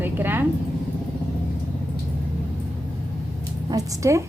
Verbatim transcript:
வைக்கிறேன். வச்சுட்டு